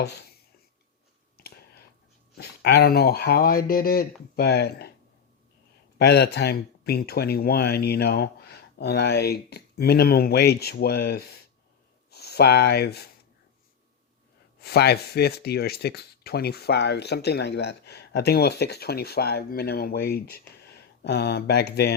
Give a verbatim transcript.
I don't know how I did it, but by that time being twenty-one, you know, like minimum wage was five, five fifty or six twenty-five, something like that. I think it was six twenty-five minimum wage uh, back then.